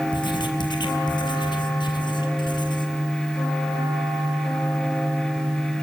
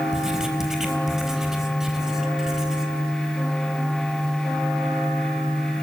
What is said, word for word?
(no speech)